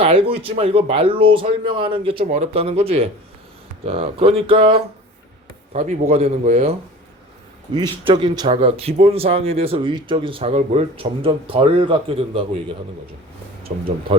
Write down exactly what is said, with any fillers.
알고 있지만 이거 말로 설명하는 게 좀 어렵다는 거지. 자, 그러니까 답이 뭐가 되는 거예요? 의식적인 자각, 기본 사항에 대해서 의식적인 자각을 뭘 점점 덜 갖게 된다고 얘기를 하는 거죠. 점점 덜.